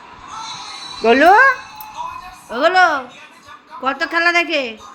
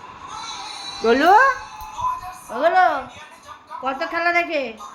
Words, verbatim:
গোলু ও গোলু কত খেলা দেখে?